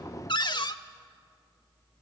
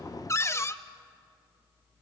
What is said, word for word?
(no speech)